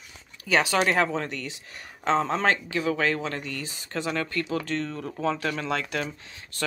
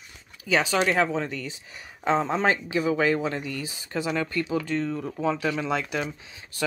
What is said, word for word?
Yes, I already have one of these. Um, I might give away one of these because I know people do want them and like them. So